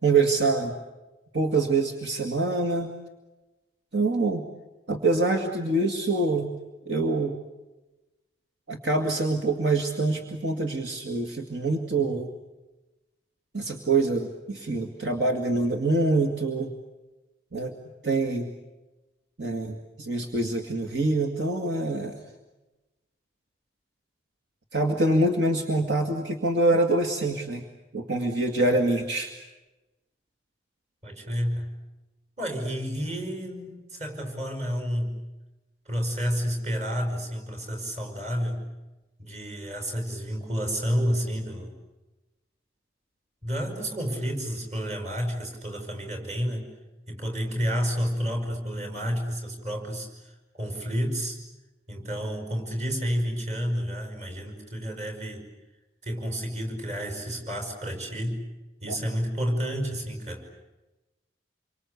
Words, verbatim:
conversar poucas vezes por semana. Então, apesar de tudo isso, eu acabo sendo um pouco mais distante por conta disso. Eu fico muito nessa coisa, enfim, o trabalho demanda muito, né? Tem, né, as minhas coisas aqui no Rio, então é, acabo tendo muito menos contato do que quando eu era adolescente, né? Eu convivia diariamente. Pode ver. Pô, E, e, de certa forma, é um processo esperado, assim, um processo saudável de essa desvinculação, assim, do, da- dos conflitos, das problemáticas que toda família tem, né? E poder criar suas próprias problemáticas, seus próprios conflitos. Então, como tu disse aí, vinte anos já, imagino que tu já deve ter conseguido criar esse espaço para ti. Isso é muito importante, assim, cara.